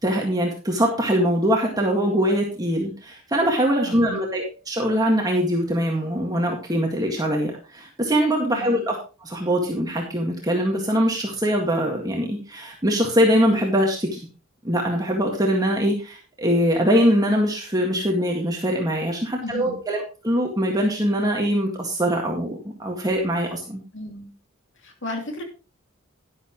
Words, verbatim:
ته يعني تسطّح الموضوع حتى لو هو جوايا تقيل، فأنا باحاول عشان ما ما اضايقهاش أقول لها إن عادي وتمام و وأنا أوكي ما تقلقيش عليّا، بس يعني برضه باحاول أخرج مع صاحباتي ونحكي ونتكلم، بس أنا مش شخصية ب يعني مش شخصية دايمًا باحب أشتكي، لأ أنا باحب أكتر إن أنا إيه، آآ أبيّن إن أنا مش في مش في دماغي، مش فارق معايا، عشان حتى لو إمم. الكلام كله ما يبانش إن أنا إيه، متأثّرة أو أو فارق معايا أصلًا. إمم. وعلى فكرة